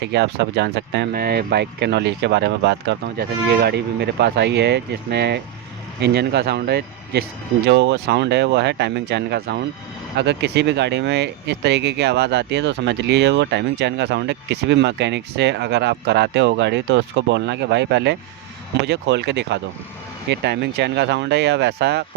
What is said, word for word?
ठीक है, आप सब जान सकते हैं। मैं बाइक के नॉलेज के बारे में बात करता हूँ। जैसे ये गाड़ी भी मेरे पास आई है जिसमें इंजन का साउंड है, जिस जो साउंड है वो है टाइमिंग चैन का साउंड। अगर किसी भी गाड़ी में इस तरीके की आवाज़ आती है तो समझ लीजिए वो टाइमिंग चैन का साउंड है। किसी भी मैकेनिक से अगर आप कराते हो गाड़ी तो उसको बोलना कि भाई पहले मुझे खोल के दिखा दो ये टाइमिंग चैन का साउंड है या वैसा